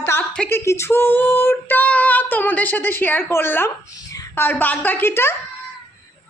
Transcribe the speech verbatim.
তার থেকে কিছুটা তোমাদের সাথে শেয়ার করলাম, আর বাদ বাকিটা